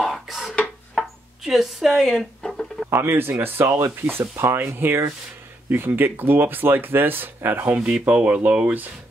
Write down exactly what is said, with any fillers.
box. Just saying. I'm using a solid piece of pine here. You can get glue ups like this at Home Depot or Lowe's.